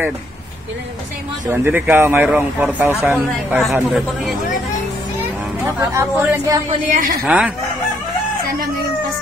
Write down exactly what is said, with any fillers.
Si Angelica mayroong four thousand five hundred. Apple lang po niya. Ha? Sana ngayong